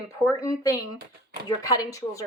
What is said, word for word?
Important thing, your cutting tools are